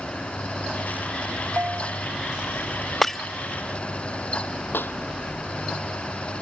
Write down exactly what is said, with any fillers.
(no speech)